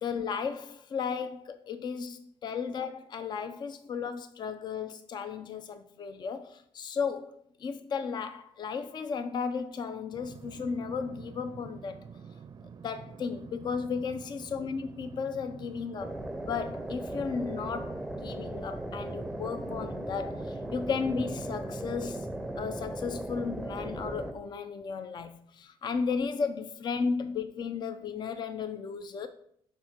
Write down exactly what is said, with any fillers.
The life like it is tell that a life is full of struggles, challenges and failure. So if the la- life is entirely challenges, we should never give up on that that thing, because we can see so many people are giving up. But if you're not giving up and you work on that, you can be success a successful man or a woman in your life. And there is a difference between the winner and a loser.